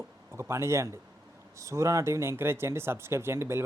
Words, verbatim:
ఒక పని చేయండి, సువర్ణ టీవీని ఎంకరేజ్ చేయండి, సబ్స్క్రైబ్ చేయండి, బెల్